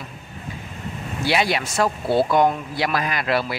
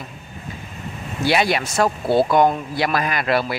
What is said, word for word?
Giá giảm sốc của con Yamaha R mười